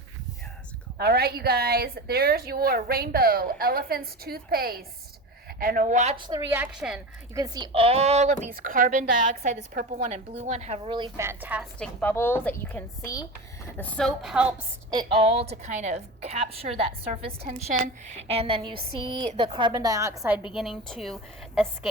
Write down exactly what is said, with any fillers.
Yeah, that's cool. All right, you guys. There's your Rainbow Elephant's toothpaste. And watch the reaction. You can see all of these carbon dioxide, this purple one and blue one, have really fantastic bubbles that you can see. The soap helps it all to kind of capture that surface tension. And then you see the carbon dioxide beginning to escape.